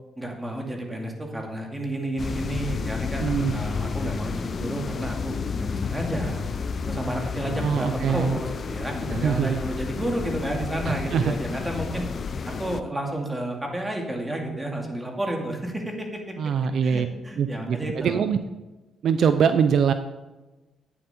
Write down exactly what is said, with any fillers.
nggak mau jadi PNS tuh karena ini ini ini ini, jadi kan, Mmm. eee, aku nggak mau jadi guru karena aku nggak bisa ngajar, terus sama anak kecil aja aku Oh, nggak oke. approach, ya jangan Mhm. mau jadi guru gitu kan di sana gitu ya, jangan ada mungkin aku langsung ke KPAI kali ya gitu ya, langsung dilaporin tuh. Ah, iya iya, gitu Ya makanya gitu. itu. Berarti kamu men mencoba menjela